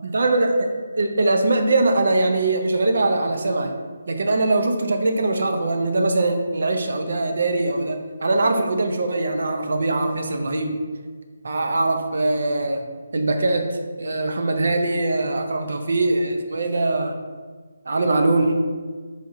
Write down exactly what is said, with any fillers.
انت عارف الاسماء دي انا انا يعني مش غريبه على على سمعي، لكن انا لو شفته شكلين كده مش عارف ان ده مثلا العش او ده داري او ده، يعني انا عارف القدام شويه، يعني اعرف ربيع، اعرف ياسر ابراهيم، اعرف آه الباكات، آه محمد هاني، آه اكرم توفيق، اسمه ايه ده، علي معلول.